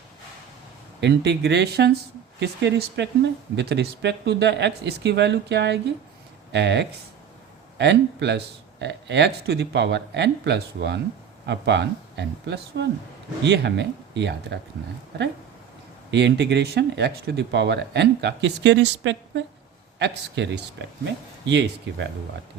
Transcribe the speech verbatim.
Integrations किसके respect में, with respect to the x, इसकी वैल्यू क्या आएगी, x N plus x to the power N plus one upon N plus one, ये हमें याद रखना है, राइट। ये integration x to the power N का किसके रिस्पेक्ट में, एक्स के रिस्पेक्ट में, ये इसकी वैल्यू आती है।